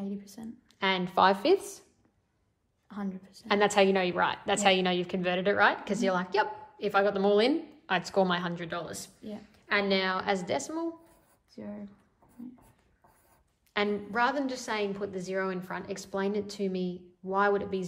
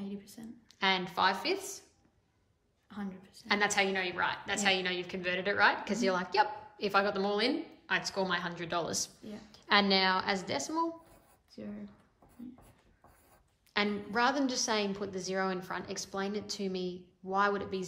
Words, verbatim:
eighty percent. And five fifths? one hundred percent. And that's how you know you're right. That's yeah. how you know you've converted it right, because mm-hmm. you're like, yep, if I got them all in, I'd score my one hundred dollars. Yeah. And now as decimal? Zero. And rather than just saying put the zero in front, explain it to me. Why would it be